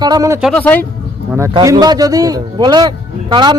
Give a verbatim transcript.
কাড়া মানে ছোট সাইজ, মানে কিংবা যদি বলে কাড়া